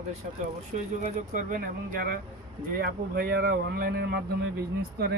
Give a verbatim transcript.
আমাদের সাথে অবশ্যই যোগাযোগ করবেন এবং যারা যে আপু ভাইয়ারা অনলাইনের মাধ্যমে বিজনেস করেন